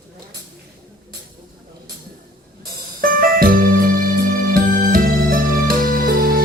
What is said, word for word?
(no speech)